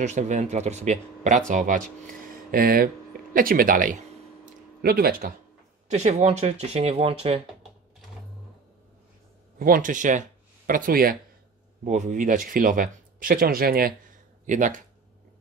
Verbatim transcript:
już ten wentylator sobie pracować. Lecimy dalej. Lodóweczka. Czy się włączy, czy się nie włączy? Włączy się, pracuje. Było widać chwilowe przeciążenie, jednak